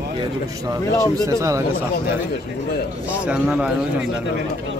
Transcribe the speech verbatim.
Yerli quşlardır. Kim istəsə əlaqə saxlayar. İstəyənlər rayona göndərirlər.